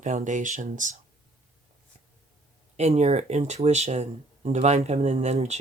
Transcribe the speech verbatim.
foundations. And your intuition and divine feminine energy